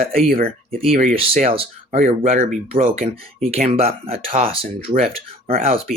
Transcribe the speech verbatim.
either if either your sails or your rudder be broken, you can but uh, toss and drift, or else be